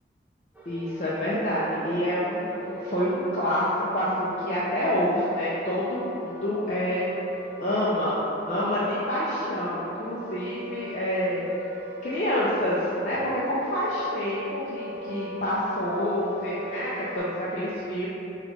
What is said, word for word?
Isso é verdade. E é um, foi um clássico assim que até hoje, né, todo mundo é, ama, ama de paixão, inclusive é, crianças, né? Porque como faz tempo que, que passou, teve, né, aquela- todos aqueles filmes.